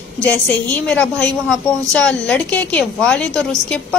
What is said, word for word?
जैसे ही मेरा भाई वहां पहुंचा, लड़के के वालिद और उसके